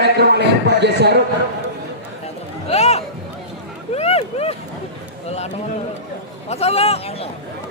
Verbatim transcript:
కార్యక్రమాలు ఏర్పాటు చేశారు.